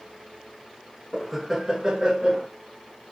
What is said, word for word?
(no speech)